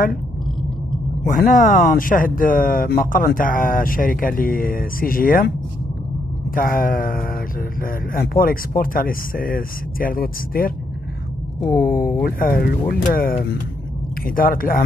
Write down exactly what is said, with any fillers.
وهنا نشاهد مقر نتاع الشركه اللي سي جي ام نتاع الامبور اكسبور تاع الاستيراد والتصدير واداره الاعمال